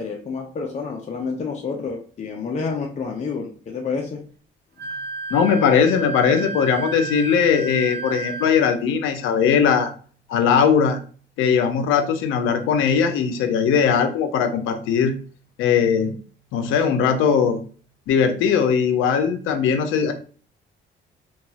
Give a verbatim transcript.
ir con más personas, no solamente nosotros, digámosles a nuestros amigos, ¿qué te parece? No, me parece, me parece, podríamos decirle, eh, por ejemplo, a Geraldina, a Isabela, a Laura, que llevamos rato sin hablar con ellas y sería ideal como para compartir, eh, no sé, un rato divertido. Y igual también, no sé,